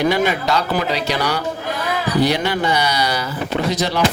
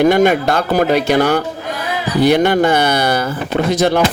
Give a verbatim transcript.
என்னென்ன டாக்குமெண்ட் வைக்கணும், என்னென்ன ப்ரொசீஜர்லாம்